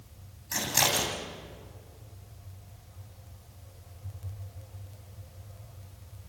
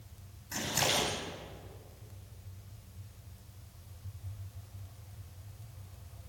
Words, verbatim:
(no speech)